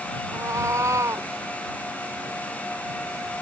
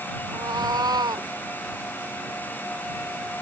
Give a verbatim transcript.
(no speech)